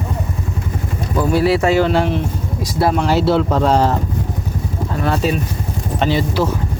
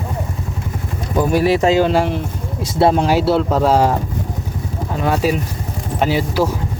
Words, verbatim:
Bumili tayo ng isda mga idol para ano natin, panyod to.